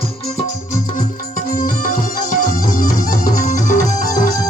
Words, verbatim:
(no speech)